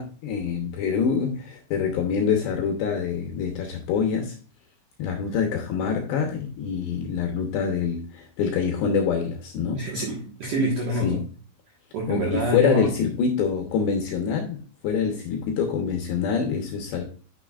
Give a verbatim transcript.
en Perú, te recomiendo esa ruta de, de Chachapoyas, la ruta de Cajamarca y la ruta del, del Callejón de Huaylas, ¿no? Sí, sí, sí, listo, la moto. Sí. Porque en Y verdad fuera del yo, circuito convencional, fuera del circuito convencional, eso es algo